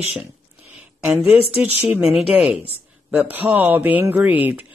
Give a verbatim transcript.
And this did she many days. But Paul, being grieved,